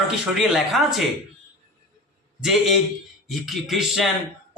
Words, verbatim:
কি শরীরে লেখা আছে যে এই খ্রিস্টান